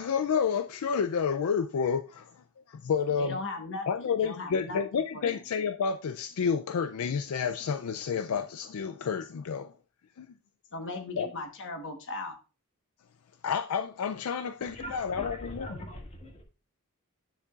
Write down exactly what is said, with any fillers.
I don't know. I'm sure they got a word for them. But They don't um, have I nothing. know They they, don't have they, they. nothing What did for they say about the steel curtain? They used to have something to say about the steel curtain, though. So make me get my terrible child. I, I'm I'm trying to figure it out. I don't know.